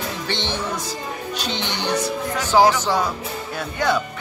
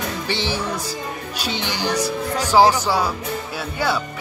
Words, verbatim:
beans, cheese, salsa, and yeah.